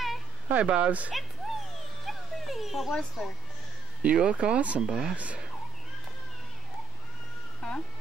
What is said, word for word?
Hi, Bobs. It's me, Kimberly. What was there? You look awesome, Bobs. Huh?